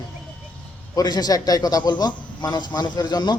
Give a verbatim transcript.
পরিশেষে একটাই কথা বলবো, মানুষ মানুষের জন্য,